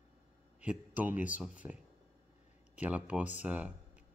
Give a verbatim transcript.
retome a sua fé, que ela possa